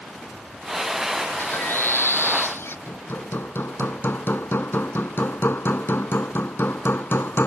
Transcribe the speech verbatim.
(no speech)